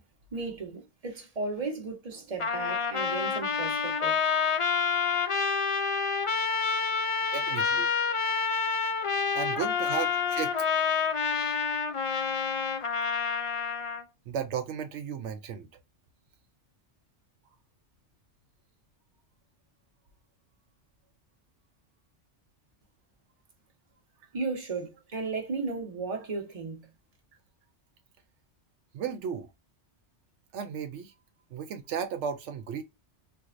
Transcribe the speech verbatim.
Me too. It's always good to step back and gain some perspective. Definitely. I'm going to have to check that documentary you mentioned. You should, and let me know what you think. Will do. And maybe we can chat about some Greek